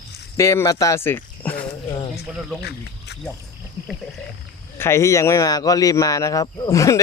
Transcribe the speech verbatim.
เต็มอัตราศึกใครที่ยังไม่มาก็รีบมานะครับ